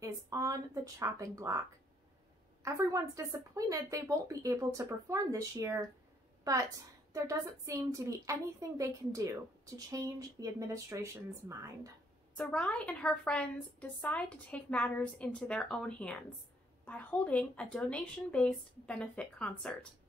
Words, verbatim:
is on the chopping block. Everyone's disappointed they won't be able to perform this year, but there doesn't seem to be anything they can do to change the administration's mind. Sarai and her friends decide to take matters into their own hands by holding a donation-based benefit concert.